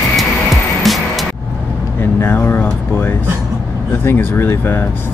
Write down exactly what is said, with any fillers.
And now we're off, boys. The thing is really fast.